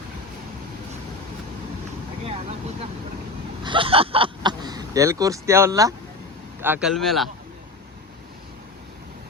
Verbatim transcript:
ಎಲ್ಲಿ ಕೂರಿಸ್ತೀಯವಲ್ಲ ಆ ಕಲ್ ಮೇಲ